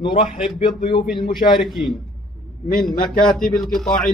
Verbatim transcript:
نرحب بالضيوف المشاركين من مكاتب القطاع